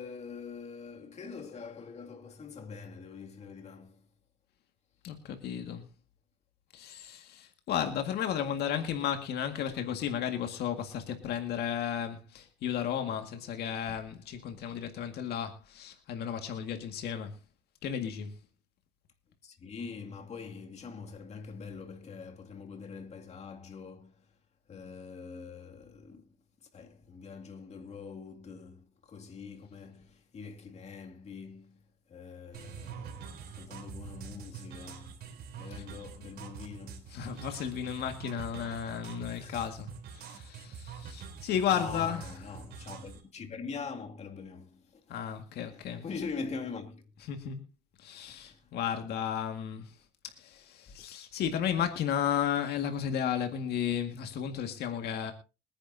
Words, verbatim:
Eh, credo sia collegato abbastanza bene, devo dirti la verità. Ho capito. Guarda, per me potremmo andare anche in macchina, anche perché così magari posso passarti a prendere io da Roma, senza che ci incontriamo direttamente là. Almeno facciamo il viaggio insieme. Che ne dici? Sì, ma poi diciamo sarebbe anche bello perché potremmo godere del paesaggio, eh, sai, un viaggio on the road, così come i vecchi tempi, eh, ascoltando buona musica, bevendo del buon vino. Forse il vino in macchina non è, non è il caso. Sì, No, guarda. no, no, ciao, ci fermiamo e lo beviamo. Ah, ok, ok. Poi ci rimettiamo in macchina. Guarda, mm, sì, per me in macchina è la cosa ideale, quindi a questo punto restiamo che